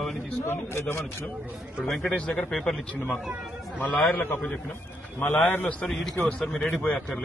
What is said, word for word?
అవన్నీ తీసుకొని చేద్దామని వచ్చినాం. ఇప్పుడు వెంకటేష్ దగ్గర పేపర్లు ఇచ్చిండు మాకు, మా లాయర్లకు అప్పు చెప్పినాం. మా లాయర్లు వస్తారు, ఈడికే వస్తారు, మీరు ఏడిపోయి అక్కర్లేదు.